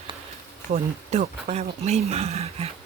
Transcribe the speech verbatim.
ฝนตกป้าบอกไม่มาค่ะ